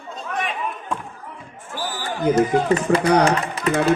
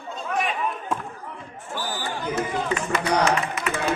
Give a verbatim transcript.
ये देखिए किस प्रकार खिलाड़ी